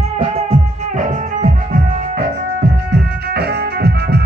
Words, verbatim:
(no speech)